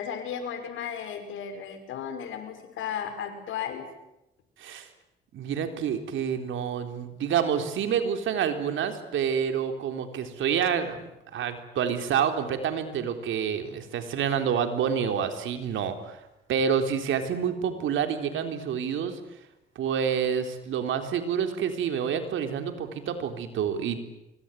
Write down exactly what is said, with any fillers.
al día con el tema de- del reggaetón, de la música actual? Mira que, que no, digamos, sí me gustan algunas, pero como que estoy a- actualizado completamente lo que está estrenando Bad Bunny o así, no. Pero si se hace muy popular y llega a mis oídos, pues lo más seguro es que sí, me voy actualizando poquito a poquito. ¿Y